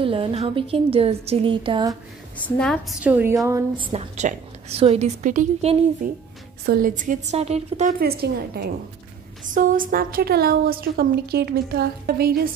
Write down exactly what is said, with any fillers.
To learn how we can just delete a snap story on Snapchat. So it is pretty quick and easy. So let's get started without wasting our time. So Snapchat allows us to communicate with our various